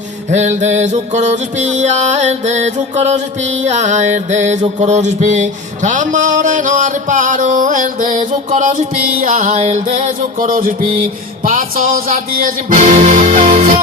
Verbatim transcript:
El de Zucchero espía, el de Zucchero espía, el de Zucchero espía. Chama moreno a reparo, el de Zucchero espía, el de Zucchero espía. Pasos a diez en